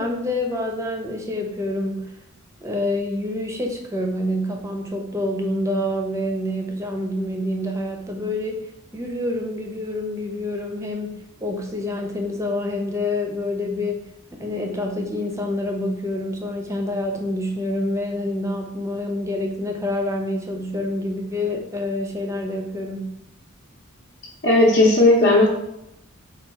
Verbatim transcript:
Ben de bazen şey yapıyorum, e, yürüyüşe çıkıyorum. Hani kafam çok dolduğunda ve ne yapacağımı bilmediğimde hayatta böyle yürüyorum, yürüyorum, yürüyorum. Hem oksijen, temiz hava hem de böyle bir hani etraftaki insanlara bakıyorum. Sonra kendi hayatımı düşünüyorum ve hani ne yapmam gerektiğine karar vermeye çalışıyorum gibi bir e, şeyler de yapıyorum. Evet, kesinlikle.